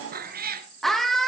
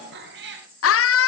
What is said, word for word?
(no speech)